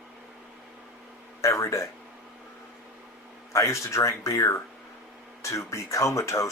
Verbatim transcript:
every day. I used to drink beer to be comatose